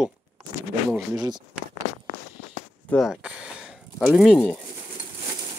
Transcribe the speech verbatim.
Давно уже лежит. Так, алюминий.